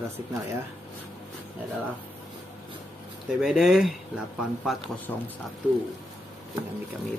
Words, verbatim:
signal ya. Ini adalah T B D delapan empat nol satu dengan mic